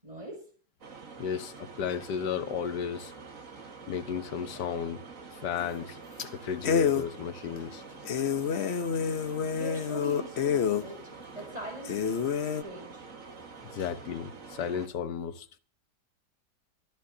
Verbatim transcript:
Noise? Yes, appliances are always making some sound. Fans, Eu, refrigerators, machines. eu, eu, eu, eu, Usually eu, isn't. That silence feels eu, eu. strange. Exactly. Silence almost